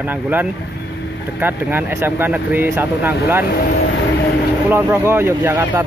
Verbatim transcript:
Nanggulan dekat dengan S M K Negeri satu Nanggulan, Kulon Progo, Yogyakarta.